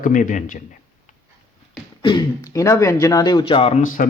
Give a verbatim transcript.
ਕਮੇ ਵਿਅੰਜਨ ਨੇ। ਇਹਨਾਂ ਵਿਅੰਜਨਾਂ ਦੇ ਉਚਾਰਨ